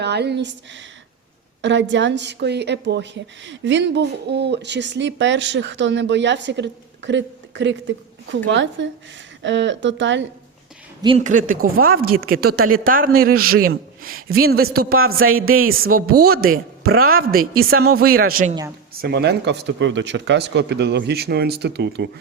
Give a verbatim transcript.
реальність радянської епохи. Він був у числі перших, хто не боявся кри... Кри... критикувати е, тоталь... Він критикував, дітки, тоталітарний режим. Він виступав за ідеї свободи, правди і самовираження. Симоненко вступив до Черкаського педагогічного інституту,